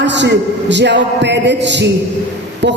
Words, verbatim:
de ao pé de ti,